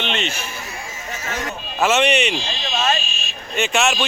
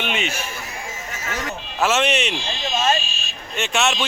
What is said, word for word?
চল্লিশ আলামিন এ কার